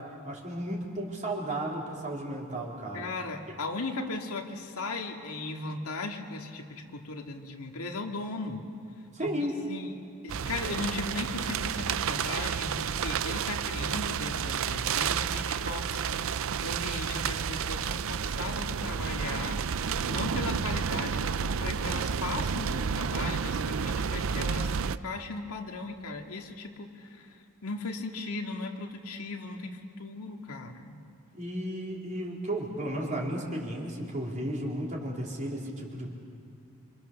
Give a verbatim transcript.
Eu acho que é muito pouco saudável para a saúde mental, cara. Cara, a única pessoa que sai em vantagem com esse tipo de cultura dentro de uma empresa é o dono. Sim. Porque, assim, cara, eu não digo nem que ele está criando um ambiente onde as pessoas são forçadas a trabalhar, não pela qualidade, mas porque elas passam pelo trabalho, para que elas se encaixem no padrão. E, cara, isso, tipo, não faz sentido, não é produtivo, não tem futuro, cara. E, e o que eu, pelo menos na minha experiência, o que eu vejo muito acontecer nesse tipo de